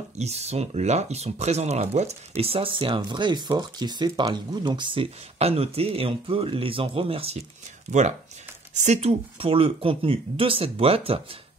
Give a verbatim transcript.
ils sont là, ils sont présents dans la boîte. Et ça, c'est un vrai effort qui est fait par Ligoo. Donc, c'est à noter et on peut les en remercier. Voilà. C'est tout pour le contenu de cette boîte.